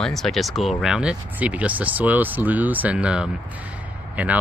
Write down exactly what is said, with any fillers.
So I just go around it. See, because the soil's loose and um, and I'll